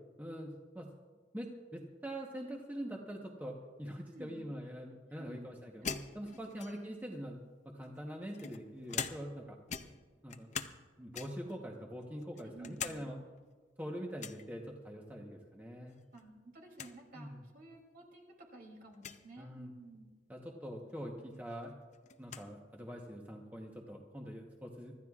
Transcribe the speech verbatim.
うん、まあ、め、めっちゃ選択するんだったらちょっと色落ちしてもいいものはやらやらない方がいいかもしれないけど、でもスパークあまり気にせず、まあ、簡単なメンテでやつをなんか、なんか防臭効果ですか、防菌効果ですかみたいなのをトールみたいに入れてちょっと対応したらいいですかね。あ、本当ですね。なんか、うん、そういうコーティングとかいいかもですね。うん、じゃあちょっと今日聞いたなんかアドバイスの参考にちょっと今度スポーツ